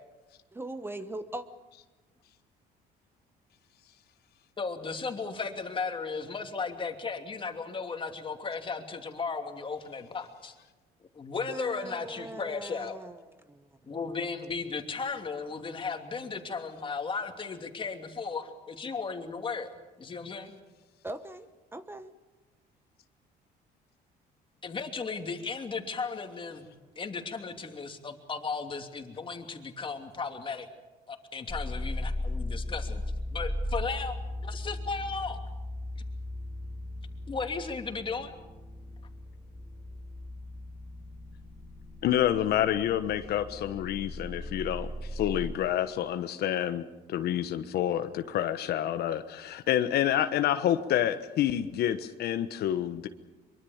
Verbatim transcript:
Who, wait, who, oh. So the simple fact of the matter is, much like that cat, you're not gonna know whether or not you're gonna crash out until tomorrow when you open that box. Whether or not you crash out will then be determined, will then have been determined by a lot of things that came before that you weren't even aware of. You see what I'm saying? Okay, okay. Eventually, the indeterminative, indeterminativeness of, of all this is going to become problematic uh, in terms of even how we discuss it. But for now, let's just play along. What he seems to be doing. And it doesn't matter, you'll make up some reason if you don't fully grasp or understand the reason for the crash out. Uh, and and I, and I hope that he gets into the